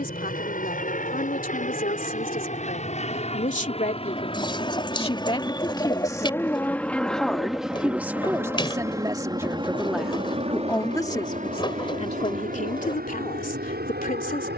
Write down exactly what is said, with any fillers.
his pocket a letter on which Mademoiselle seized his prey, and which she read eagerly. She begged of the King so long and hard, he was forced to send a messenger for the lad who owned the scissors, and when he came to the palace, the Princess